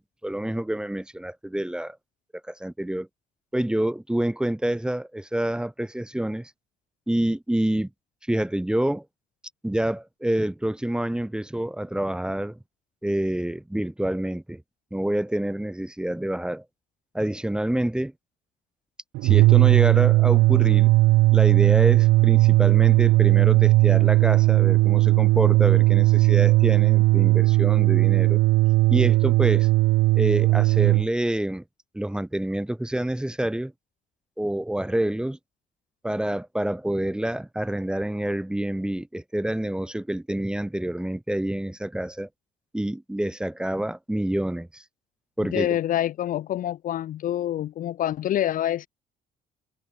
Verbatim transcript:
fue lo mismo que me mencionaste de la, de la casa anterior, pues yo tuve en cuenta esa- esas apreciaciones y, y fíjate, yo ya el próximo año empiezo a trabajar eh, virtualmente, no voy a tener necesidad de bajar. Adicionalmente, si esto no llegara a ocurrir, la idea es principalmente primero testear la casa, ver cómo se comporta, ver qué necesidades tiene de inversión, de dinero, y esto pues eh, hacerle los mantenimientos que sean necesarios o, o arreglos para, para poderla arrendar en Airbnb. Este era el negocio que él tenía anteriormente ahí en esa casa y le sacaba millones. De Porque verdad, y como, como cuánto, como cuánto le daba eso.